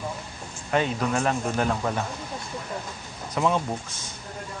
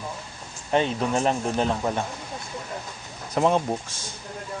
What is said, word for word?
Ay, doon na lang, doon na lang pala. Sa mga books.